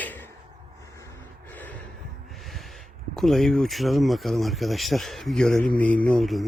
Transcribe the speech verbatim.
Kulayı bir uçuralım bakalım arkadaşlar. Bir görelim neyin ne olduğunu.